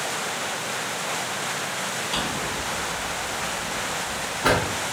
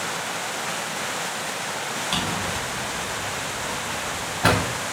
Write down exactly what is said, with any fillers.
(no speech)